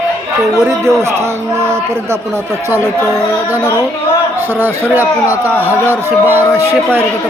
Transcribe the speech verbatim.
ते वरी देवस्थानपर्यंत आपण आता चालत जाणार आहोत. सरासरी आपण आता हजारशे बाराशे पायऱ्या